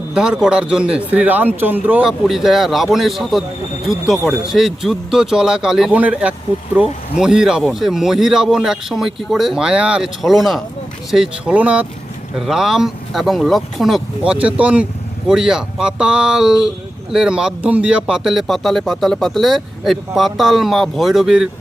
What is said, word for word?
উদ্ধার করার জন্য শ্রীরামচন্দ্র পুরী যায় রাবণের সাথে যুদ্ধ করে। সেই যুদ্ধ চলাকালীন রাবণের এক পুত্র মহিরাবণ, সেই মহিরাবণ এক সময় কি করে মায়ার ছলনা, সেই ছলনাত রাম এবং লক্ষ্মণক অচেতন করিয়া পাতালের মাধ্যম দিয়া পাতালে পাতালে পাতালে পাতালে এই পাতাল মা ভৈরবীর